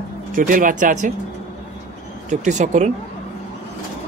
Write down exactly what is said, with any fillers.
চটিয়াল বাচ্চা আছে, চোখটি শক করুন।